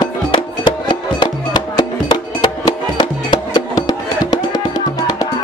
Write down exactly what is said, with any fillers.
(no speech)